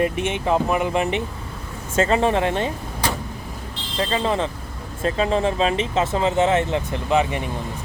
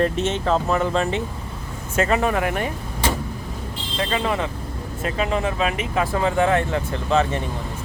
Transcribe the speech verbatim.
DI top model బండి, second owner అయినా second owner second owner బండి, కస్టమర్ ధర ఐదు లక్షలు బార్గెనింగ్ ఉంది.